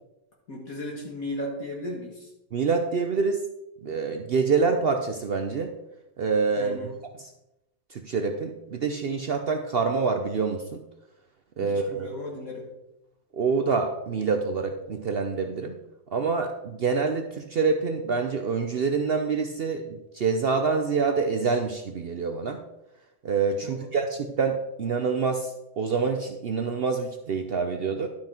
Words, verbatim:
Müptezel için milat diyebilir miyiz? Milat diyebiliriz. Ee, Geceler parçası bence. Ee, Hı hı. Milat. Türkçe rap'in. Bir de Şehinşah'tan Karma var, biliyor musun? Ee, Hiç bilmiyorum ama dinlerim. O da milat olarak nitelendirebilirim. Ama genelde Türkçe rap'in bence öncülerinden birisi Ceza'dan ziyade Ezel'miş gibi geliyor bana. Ee, Hı Çünkü hı. gerçekten inanılmaz, o zaman için inanılmaz bir kitleye hitap ediyordu.